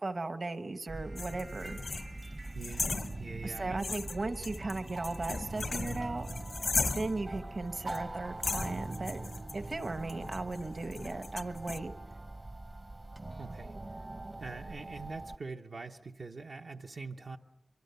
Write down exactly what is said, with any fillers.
twelve-hour days or whatever. Yeah, yeah, yeah. So I think once you kind of get all that stuff figured out, then you could consider a third client. But if it were me, I wouldn't do it yet. I would wait. Okay. Uh, and, and that's great advice, because at, at the same time,